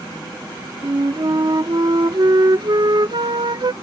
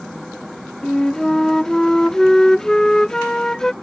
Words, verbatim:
(no speech)